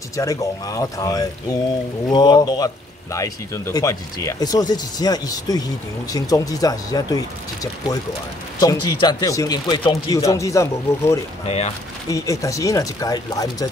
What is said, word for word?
一只咧戆啊，头的有有哦，落啊来时阵就看一只啊。诶，所以这一只啊，伊是对渔场先中继站，是现在对直接飞过来。中继站，这有经过中继站，有中继站无无可能。系啊，伊诶，但是伊若一家来，毋知。